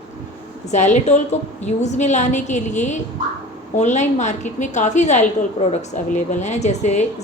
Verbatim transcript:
ज़ाइलेटोल को यूज़ में लाने के लिए ऑनलाइन मार्केट में काफ़ी ज़ाइलेटोल प्रोडक्ट्स अवेलेबल हैं, जैसे